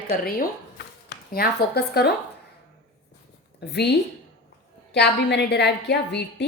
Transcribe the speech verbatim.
कर रही हूँ, यहाँ फोकस करो। v क्या भी मैंने डिराइव किया, वी टी